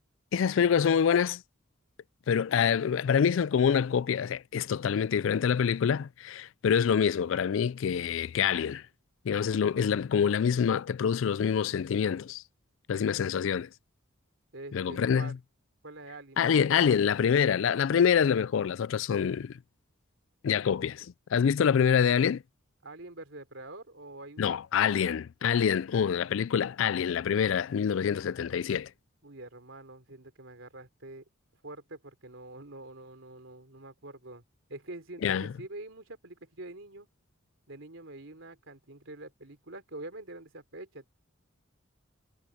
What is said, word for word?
Esas películas son muy buenas, pero eh, para mí son como una copia, o sea, es totalmente diferente a la película, pero es lo mismo para mí que, que Alien. Digamos, es, lo, es la- como la misma, te produce los mismos sentimientos, las mismas sensaciones. ¿Me Este, comprendes? ¿cuál, cuál es Alien? Alien, Alien, la primera, la, la primera es la mejor, las otras son ya copias. ¿Has visto la primera de Alien? ¿Alien versus Depredador o hay una? No, Alien, Alien uno, la película Alien, la primera, mil novecientos setenta y siete. Uy, hermano, siento que me agarraste fuerte porque no, no, no, no, no, no me acuerdo. Es que siento que Ya, sí veí muchas películas que yo de niño, de niño me vi una cantidad increíble de películas que obviamente eran de esa fecha.